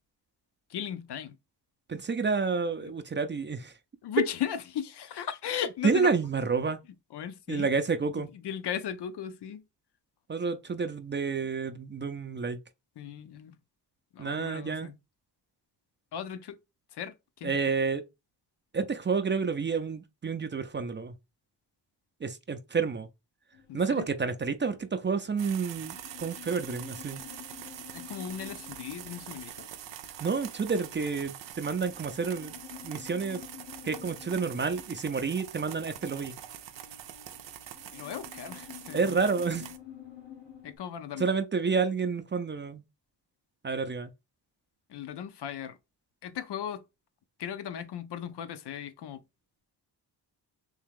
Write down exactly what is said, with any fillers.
Killing Time. Pensé que era Bucherati. Bucherati. No te Tiene la lo... misma ropa. Bueno, sí. En la cabeza de Coco. Tiene el cabeza de Coco, sí. Otro shooter de Doom like. Sí. No, nah, no, ya. Otro shooter. Eh, este juego creo que lo vi a un, vi un youtuber jugándolo. Es enfermo. No sé por qué está en esta lista, porque estos juegos son como un Fever Dream, así. Es como un L S D, no sé. No, un shooter que te mandan como a hacer misiones que es como un shooter normal y si morís te mandan a este lobby. Lo voy a buscar. Es raro. Es como para notar. Solamente vi a alguien jugando. A ver arriba. El Return Fire. Este juego creo que también es como un port de un juego de P C y es como...